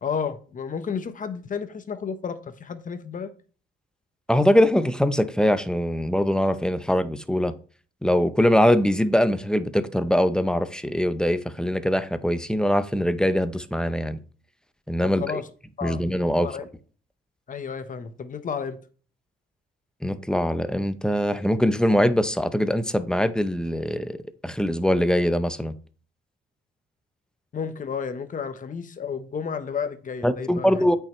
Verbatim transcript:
اه ممكن نشوف حد تاني بحيث ناخد اوفر اكتر. في حد تاني في دماغك؟ اعتقد احنا الخمسه كفايه عشان برضو نعرف ايه نتحرك بسهوله. لو كل ما العدد بيزيد بقى المشاكل بتكتر بقى، وده ما اعرفش ايه وده ايه، فخلينا كده احنا كويسين، وانا عارف ان الرجاله دي هتدوس معانا يعني. انما الباقي خلاص. مش نطلع ضامنهم قوي نطلع على بصراحه. امتى؟ ايوه ايوه فاهمك. طب نطلع على امتى؟ نطلع على امتى؟ احنا ممكن نشوف المواعيد، بس اعتقد انسب ميعاد ال- اخر الاسبوع اللي جاي ده مثلا. ممكن اه يعني ممكن على الخميس او الجمعه اللي بعد الجايه ده هنشوف يبقى حلو. برضو